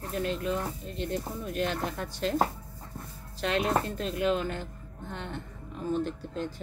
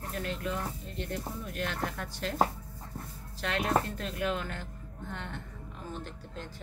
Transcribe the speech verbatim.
এই জন্য এগুলো এই যে দেখুন ওই যে দেখাচ্ছে, চাইলেও কিন্তু এগুলো অনেক, হ্যাঁ আমও দেখতে পেয়েছে।